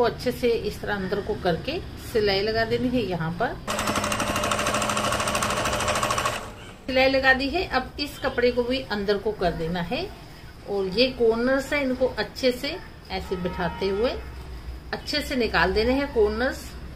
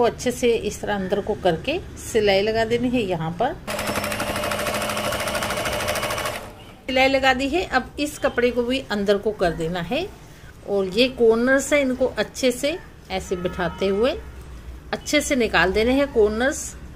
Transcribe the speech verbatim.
तो अच्छे से इस तरह अंदर को करके सिलाई लगा देनी है। यहाँ पर सिलाई लगा दी है। अब इस कपड़े को भी अंदर को कर देना है और ये कॉर्नर्स है, इनको अच्छे से ऐसे बिठाते हुए अच्छे से निकाल देने हैं कॉर्नर्स।